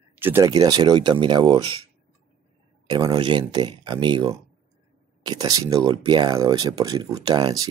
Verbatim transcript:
Yo te la quiero hacer hoy también a vos, hermano oyente, amigo, que está siendo golpeado a veces por circunstancias,